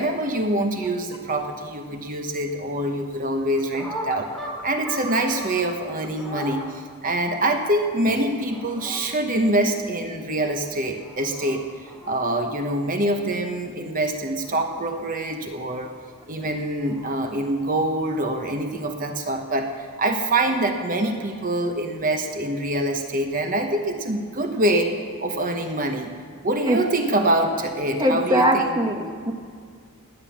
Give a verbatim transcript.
Whenever you want to use the property, you could use it or you could always rent it out. And it's a nice way of earning money. And I think many people should invest in real estate. estate. Uh, you know, many of them invest in stock brokerage or even uh, in gold or anything of that sort. But I find that many people invest in real estate, and I think it's a good way of earning money. What do you Ex- think about it? How do you think? Exactly.